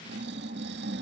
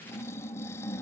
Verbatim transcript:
(no speech)